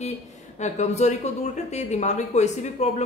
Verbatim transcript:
की कमजोरी को दूर करती है, दिमागी कोई सी भी प्रॉब्लम